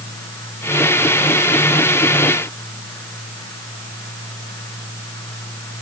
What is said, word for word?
(no speech)